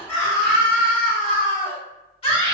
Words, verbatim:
(no speech)